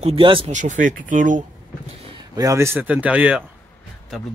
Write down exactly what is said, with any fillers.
Coup de gaz pour chauffer toute l'eau. Regardez cet intérieur. Tableau